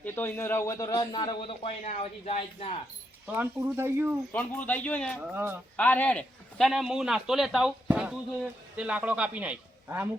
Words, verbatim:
એ તો એનો રહું તો રદ ના રહું તો કોઈ ના આવે જાય જ ના ત્રણ પૂરું થઈ ગયું ત્રણ પૂરું થઈ ગયું ને હા રેડ તને હું નાસ્તો લેતા આવું તું તે લાકડો કાપી નાખ હા હું